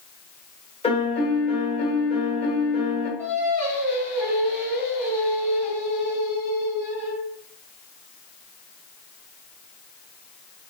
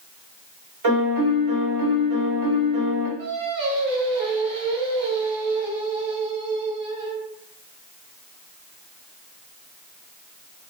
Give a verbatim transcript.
(no speech)